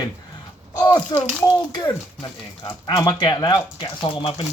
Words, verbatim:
ออเธอร์โมเกนนั่นเองครับอ้าวมาแกะแล้วแกะซองออกมาเป็น